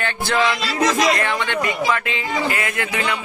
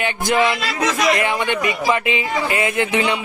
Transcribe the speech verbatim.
একজন আমাদের big party এই যে দুই নম্বর